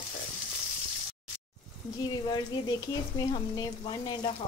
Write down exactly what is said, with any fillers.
जी viewers, ये देखिए इसमें हमने वन एंड हाफ